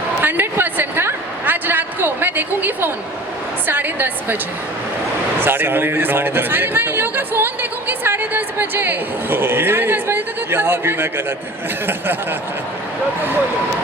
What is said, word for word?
hundred percent हाँ, आज रात को मैं देखूंगी फोन साढ़े दस बजे साढ़े नौ बजे साढ़े दस बजे मैं इन लोगों का फोन देखूंगी साढ़े दस बजे साढ़े दस बजे तक यहाँ भी मैं गलत